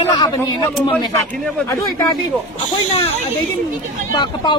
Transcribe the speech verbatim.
laabanihin na umamehak. Ado itadi, ako'y na, adagin, baka